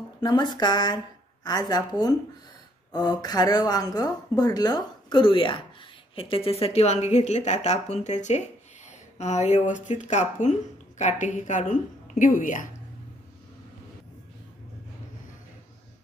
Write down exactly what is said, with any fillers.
नमस्कार. आज आपण खारं वांग भरलं करूया. हे त्याच्यासाठी वांगे घेतलेत. आता आपण त्याचे व्यवस्थित कापून काटेही काढून घेऊया.